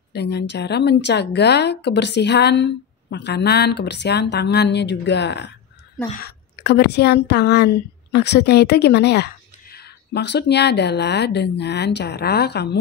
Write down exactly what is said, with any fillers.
dengan cara menjaga kebersihan makanan, kebersihan tangannya juga. Nah, kebersihan tangan maksudnya itu gimana ya? Maksudnya adalah dengan cara kamu